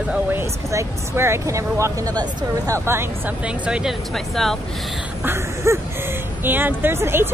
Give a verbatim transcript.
as always, because I swear I can never walk into that store without buying something, so I did it to myself. And there's an A T M